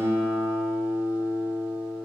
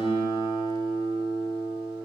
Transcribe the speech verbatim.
(no speech)